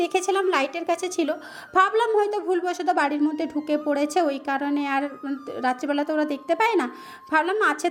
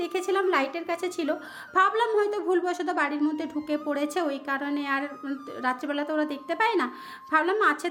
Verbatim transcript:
দেখেছিলাম লাইটের কাছে ছিল, ভাবলাম হয়তো ভুলবশত বাড়ির মধ্যে ঢুকে পড়েছে, ওই কারণে আর রাত্রিবেলা তো ওরা দেখতে পায় না, ভাবলাম আছে